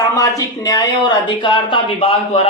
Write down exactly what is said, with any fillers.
सामाजिक न्याय और अधिकारिता विभाग द्वारा